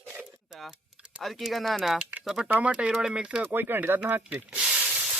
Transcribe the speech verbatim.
ಅದಕ್ಕೀಗ ನಾನು ಸ್ವಲ್ಪ ಟೊಮೆಟೊ ಈರುಳ್ಳಿ ಮಿಕ್ಸ್ ಕೊಯ್ಕೊಂಡಿದ್ದು ಅದನ್ನ ಹಾಕ್ತೀನಿ.